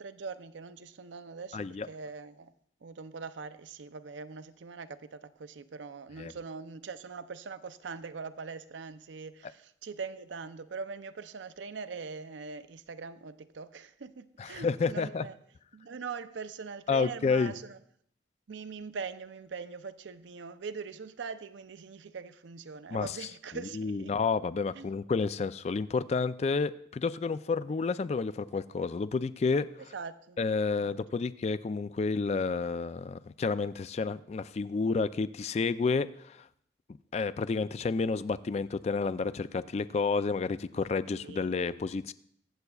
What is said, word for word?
tre giorni che non ci sto andando adesso Aia. perché ho avuto un po' da fare. E sì, vabbè, una settimana è capitata così, però non Eh, sono, cioè, sono una persona costante con la palestra, anzi eh, ci tengo tanto. Però il mio personal trainer è eh, Instagram o TikTok. Non, non ho il personal Ah, trainer, ma ok. sono- mi, mi impegno, mi impegno, faccio il mio, vedo i risultati, quindi significa che funziona, e Ma va bene sì, così. no, vabbè, ma comunque nel senso, l'importante, piuttosto che non far nulla, è sempre meglio fare qualcosa. Dopodiché, Esatto, eh, esatto. dopodiché comunque il, eh, chiaramente se c'è una, una figura che ti segue, eh, praticamente c'è meno sbattimento te nell'andare a cercarti le cose, magari ti corregge su delle posizioni